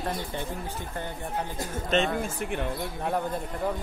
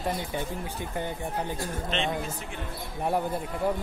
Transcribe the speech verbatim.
पता नहीं typing mistake था या क्या था, लेकिन टाइपिंग मिस्टेक ही रहा होगा, लाला बजा लिखा था। और